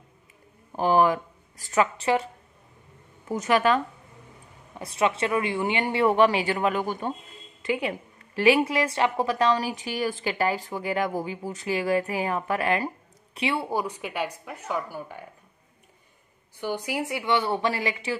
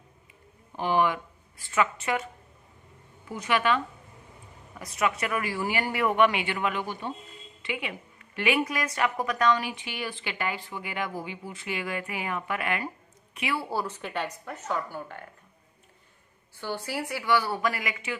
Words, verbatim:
और स्ट्रक्चर पूछा था, स्ट्रक्चर और यूनियन भी होगा मेजर वालों को तो, ठीक है। लिंक लिस्ट आपको पता होनी चाहिए, उसके टाइप्स वगैरह वो भी पूछ लिए गए थे यहाँ पर, एंड क्यू और उसके टाइप्स पर शॉर्ट नोट आया था। So since it was open elective